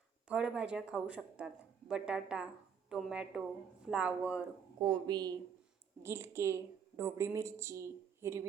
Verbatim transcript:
फळभाज्या खाऊ शकतात. बटाटा, टोमॅटो, फ्लावर, कोबी, गिलके, ढोबळी मिरची, हिरवी